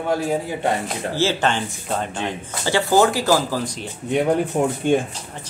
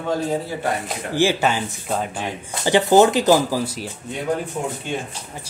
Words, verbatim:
वाली है ना, ये टाइम की टाइम ये टाइम की कार्ड है। अच्छा फोर्ड की कौन कौन सी है? ये वाली फोर्ड की है। अच्छा